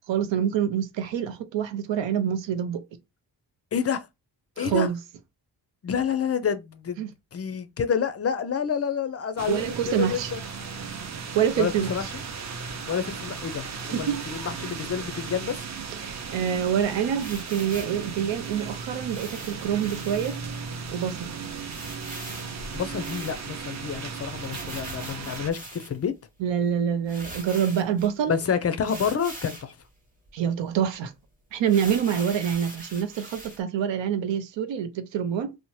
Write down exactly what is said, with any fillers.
خالص. انا ممكن مستحيل احط واحده ورق عنب مصري ده في بقي ايه ده؟ ايه ده؟ خالص. لا لا لا لا، ده دي, دي كده، لا لا لا لا لا لا ازعل. ولا كوسه محشي ولا ولا فلفل كوسه محشي. محشي ولا فلفل محشي. ايه ده؟ امال انت ايه محشي بالنسبه لك؟ بتنجان بس؟ آه ورق عنب وبتنجان بتنجان، ومؤخرا بقيت اكل كرنب شويه وبصل. بصل دي لا، بصل دي انا بصراحه ما بستخدمها- ما ما بنعملهاش كتير في البيت، لا لا لا لا لا. جرب بقى البصل، بس اكلتها بره كانت تحفه. هي بتبقى تحفه. احنا بنعمله مع الورق العنب عشان نفس الخلطه بتاعت الورق العنب اللي هي السوري اللي بتبقى رمان.